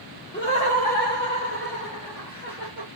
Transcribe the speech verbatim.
(no speech)